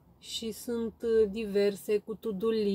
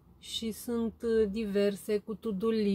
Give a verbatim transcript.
și sunt diverse cu to-do